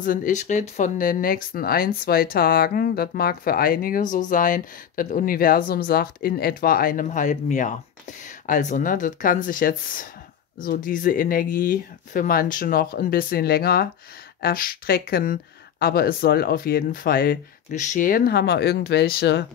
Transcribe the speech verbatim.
sind. Ich rede von den nächsten ein, zwei Tagen. Das mag für einige so sein. Das Universum sagt in etwa einem halben Jahr. Also, ne, das kann sich jetzt so diese Energie für manche noch ein bisschen länger erstrecken. Aber es soll auf jeden Fall geschehen. Haben wir irgendwelche